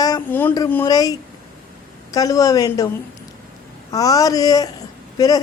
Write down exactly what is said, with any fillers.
மூன்று முறை கழுவ வேண்டும். ஆறு பிறகு